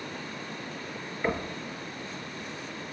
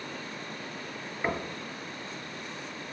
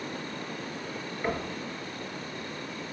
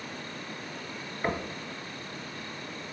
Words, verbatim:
(no speech)